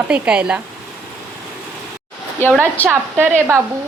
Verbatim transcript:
फेकायला. एवढा चॅप्टर आहे बाबू.